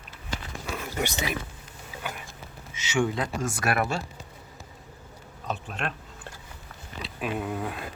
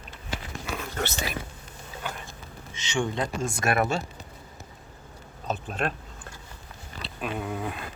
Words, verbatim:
Göstereyim. Şöyle ızgaralı altları.